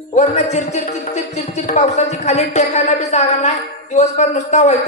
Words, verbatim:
वरनं चिरचिर चिरचिर चिरचिर पावसाची खाली टेकायला बी जागा नाही. दिवसभर नुसता व्हायचा